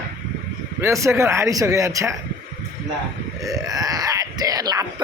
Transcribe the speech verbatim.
व्यवस्था हारिसक्यो यार छ्या लात